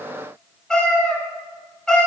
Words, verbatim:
(no speech)